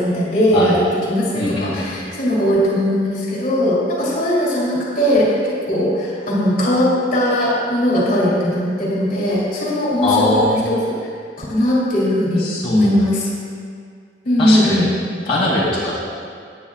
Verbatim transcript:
ってて、はい。行ってきますとか、うんうん。そういうのが多いと思うんですけど、なんかそういうのじゃなくて、結構、あの、変わったものがターゲットになってるので、それも面白みの一つああ、かなっていうふうに思いそう。ます。うんうんうん。確かに、アナベルとか